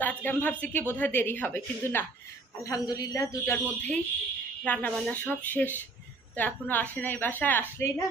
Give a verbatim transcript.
তো আজকে আমি ভাবছি কি বোধহয় দেরি হবে, কিন্তু না, আলহামদুলিল্লাহ দুটার মধ্যেই রান্নাবান্না সব শেষ। তো এখনও আসে নাই বাসায়, আসলেই না